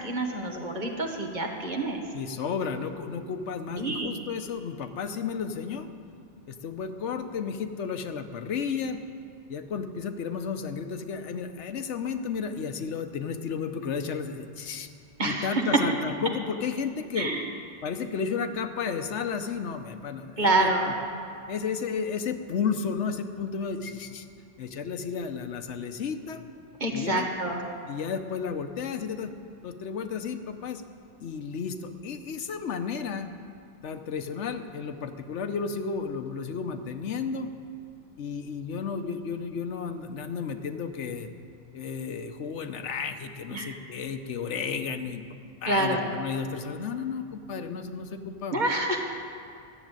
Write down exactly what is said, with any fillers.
máquinas en los gorditos y ya tienes. Y sobra, no, no ocupas más. Sí. Justo eso, mi papá sí me lo enseñó. Este, un buen corte, mijito, lo echa a la parrilla. Ya cuando empieza a tirar más o menos sangrito, así que, ay, mira, en ese momento, mira, y así lo tenía un estilo muy peculiar de echarlas. Y tanta sal, tampoco, porque hay gente que parece que le echa una capa de sal así, no, me pana. Claro. Ese, ese, ese pulso, ¿no? Ese punto de echarle así la, la, la salecita. Exacto. Y, y ya después la volteas y te das dos, tres vueltas así, papás, y listo. E, esa manera tan tradicional, en lo particular, yo lo sigo, lo, lo sigo manteniendo. Y, y yo no, yo, yo, yo no ando metiendo que eh, jugo de naranja y que no sé qué, que orégano y papá, claro. No hay dos, tres horas. No, no, no, compadre, no, no se ocupa.